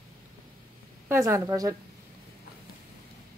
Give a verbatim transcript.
There's another present.